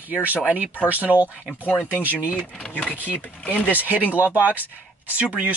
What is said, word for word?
here, so any personal important things you need, you can keep in this hidden glove box. It's super useful.